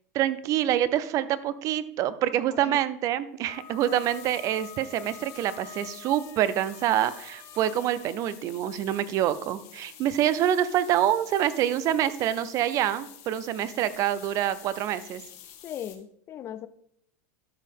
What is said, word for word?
Tranquila, ya te falta poquito, porque justamente, justamente este semestre que la pasé súper cansada fue como el penúltimo, si no me equivoco. Y me decía, "Ya solo te falta un semestre y un semestre, no sé allá, pero un semestre acá dura cuatro meses. Sí, sí, más o